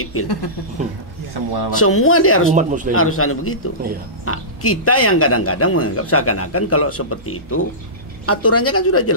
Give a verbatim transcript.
Semua semua dia harus umat muslim harus ada begitu. Iya. Nah, kita yang kadang-kadang menganggap seakan-akan kalau seperti itu aturannya kan sudah jelas.